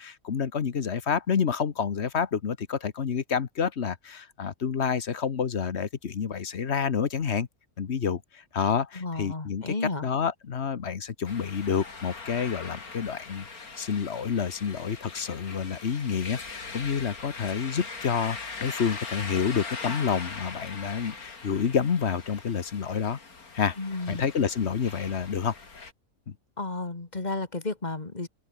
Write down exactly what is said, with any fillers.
cũng nên có những cái giải pháp. Nếu như mà không còn giải pháp được nữa thì có thể có những cái cam kết là, à, tương lai sẽ không bao giờ để cái chuyện như vậy xảy ra nữa chẳng hạn, mình ví dụ. Đó, thì Ờ, những cái thế cách hả? đó nó bạn sẽ chuẩn bị được một cái, gọi là, một cái đoạn xin lỗi, lời xin lỗi thật sự, gọi là, ý nghĩa, cũng như là có thể giúp cho đối phương có thể hiểu được cái tấm lòng mà bạn đã gửi gắm vào trong cái lời xin lỗi đó, ha. Bạn Ừm. thấy cái lời xin lỗi như vậy là được hông? Ừm. Ờ, thật ra là cái việc mà ví